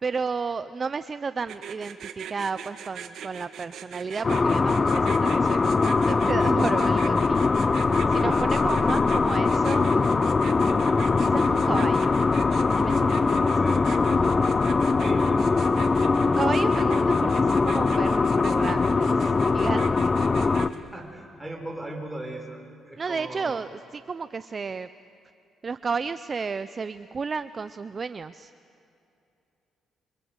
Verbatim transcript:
pero no me siento tan identificada pues con, con la personalidad, porque yo tampoco me siento que soy un depredador o algo así. Si nos ponemos más como eso, quizás un caballo. Un caballo me gusta porque son como perros, pero grandes, gigantes. Hay un poco, hay un poco de eso. Es no, de como... hecho, sí como que se... Los caballos se, se vinculan con sus dueños.